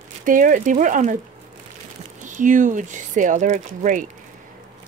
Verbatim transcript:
they they were on a huge sale. They were great.